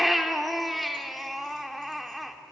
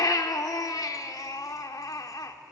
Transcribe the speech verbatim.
(no speech)